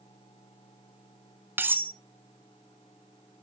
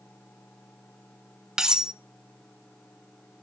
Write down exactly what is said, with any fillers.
(no speech)